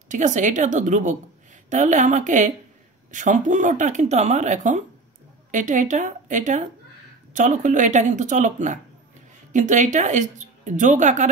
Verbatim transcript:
ঠিক আছে, এটা তো ধ্রুবক, তাহলে আমাকে সম্পূর্ণটা কিন্তু আমার এখন এটা এটা এটা চলক হলো, এটা কিন্তু চলক না, কিন্তু এইটা যোগ আকারে